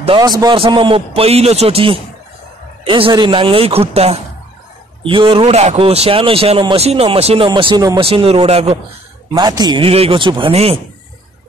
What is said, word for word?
दस वर्षमा म पहिलोचोटि यसरी नाङ्गै खुट्टा यो रोडाको सानो सानो मसिनो मसिनो मसिनो मसिनो रोडाको माथि हिँडिरहेको छु भने